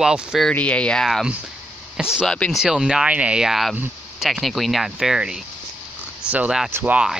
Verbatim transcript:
twelve thirty a m and slept until nine a m Technically nine thirty. So that's why.